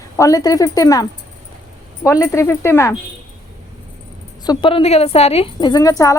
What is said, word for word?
Only three fifty ma'am, only three fifty ma'am. Super ఉంది కదా శారీ, నిజంగా చాలా